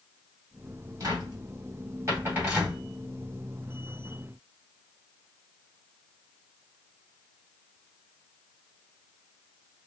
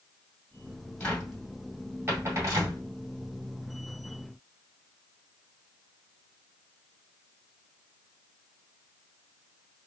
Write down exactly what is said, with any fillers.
(no speech)